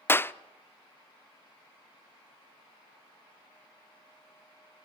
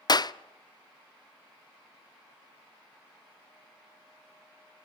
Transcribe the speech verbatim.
(no speech)